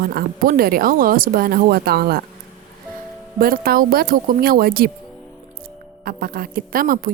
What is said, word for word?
mohon ampun dari Allah Subhanahu wa Ta'ala. Bertaubat hukumnya wajib. Apakah kita mempunyai